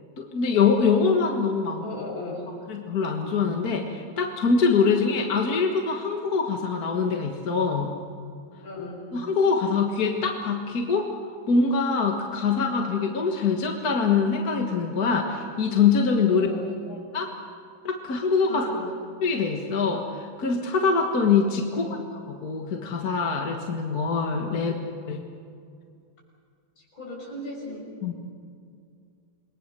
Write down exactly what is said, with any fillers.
또 근데 영 영어만 너무 많고 어어어. 막 그래서 별로 안 좋아하는데 딱 전체 노래 중에 아주 일부분 한국어 가사가 나오는 데가 있어. 응. 그 한국어 가사가 귀에 딱 박히고 뭔가 그 가사가 되게 '너무 잘 지었다.'라는 생각이 드는 거야. 이 전체적인 노래 어. 딱 딱 그 한국어 가사가 음음. 집중이 돼 있어. 그래서 찾아봤더니 지코가 음. 있더라고 그 가사를 짓는 걸 랩을. 지코도 천재지. 음.